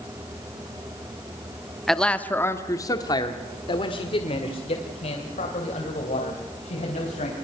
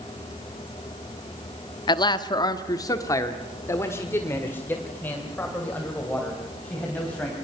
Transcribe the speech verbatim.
At last, her arms grew so tired that when she did manage to get the can properly under the water, she had no strength